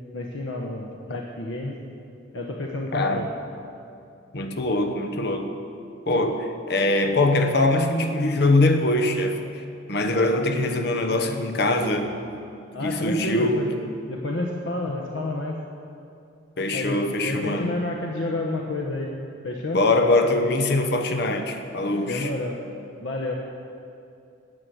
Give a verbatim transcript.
Investir no, no Epic Games. Eu tô pensando em comprar. Cara, muito louco, muito louco. Pô, é, pô, quero falar mais contigo de jogo depois, chefe. Mas agora eu vou ter que resolver um negócio aqui em casa que Ah, tranquilo, surgiu. depois, depois nós fala, nós fala mais. Aí, Fechou, fechou, depois nós mano. marca de jogar alguma coisa aí. Fechou? Bora, bora, tu me ensina o Fortnite. Falou. Demorou. Valeu.